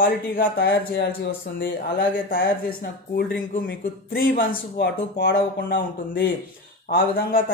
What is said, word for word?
క్వాలిటీగా తయారు చేయాల్సి వస్తుంది. అలాగే తయారు చేసిన కూల్ డ్రింక్ మీకు త్రీ మంత్స్ పాటు పాడవకుండా ఉంటుంది. ఆ విధంగా